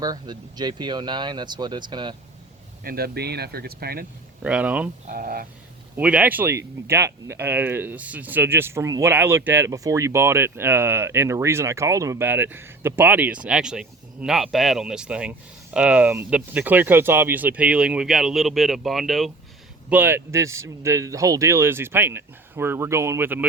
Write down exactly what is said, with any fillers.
The J P oh nine, that's what it's going to end up being after it gets painted. Right on. Uh, We've actually got, uh, so just from what I looked at it before you bought it, uh, and the reason I called him about it, the body is actually not bad on this thing. Um, the, the clear coat's obviously peeling. We've got a little bit of Bondo, but this the whole deal is he's painting it. We're, we're going with a